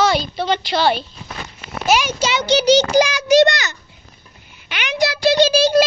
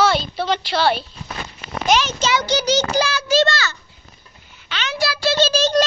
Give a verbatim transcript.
ওই তোমার ছয় এই কেউ কি ডিক্লার দিবা? অ্যানসার কি ডিক্লার